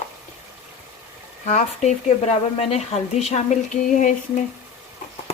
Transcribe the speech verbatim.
Half T के बराबर मैंने हल्दी शामिल की है इसमें।